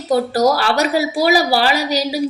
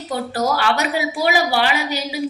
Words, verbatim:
photo அவர்கள் போல வாழ வேண்டும்